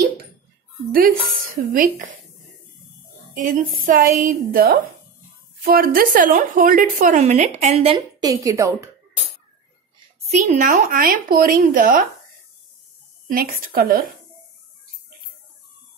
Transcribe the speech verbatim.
keep this wick inside the, for this alone, hold it for a minute and then take it out. See, now I am pouring the next color.